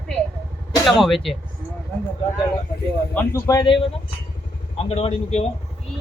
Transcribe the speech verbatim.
કેટલામાં વેચે? મનસુખભાઈ દેવ હતા આંગણવાડી નું કેવા